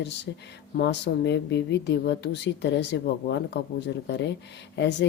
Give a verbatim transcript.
मासों में भी, भी देवत उसी तरह से भगवान का पूजन करें। ऐसे